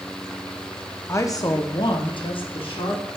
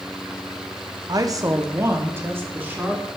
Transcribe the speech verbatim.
I saw one test the sharp